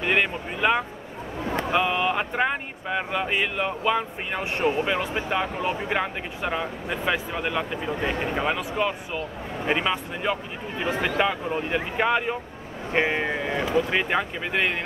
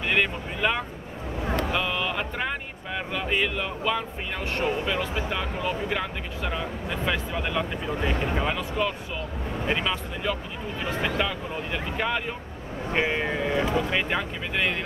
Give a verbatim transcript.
Vedremo più in là uh, a Trani per il One Final Show, ovvero lo spettacolo più grande che ci sarà nel Festival dell'Arte Pirotecnica. L'anno scorso è rimasto negli occhi di tutti lo spettacolo di Del Vicario, che potrete anche vedere